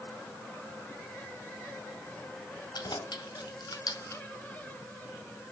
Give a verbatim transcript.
(no speech)